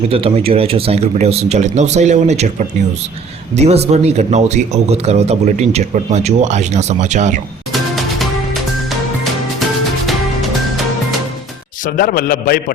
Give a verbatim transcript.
મિત્રો તમે જોઈ રહ્યા છો સાઈ ગ્રુપ મીડિયા સંચાલિત નવસારી લાઈવ અને ઝટપટ ન્યૂઝ. દિવસભરની ઘટનાઓથી અવગત કરાવતા બુલેટિન ઝટપટમાં જુઓ આજના સમાચાર. સરદાર વલ્લભભાઈ